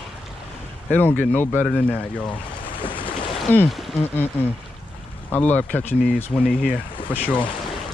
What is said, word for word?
It don't get no better than that, y'all. Mm, mm, mm, mm. I love catching these when they're here, for sure.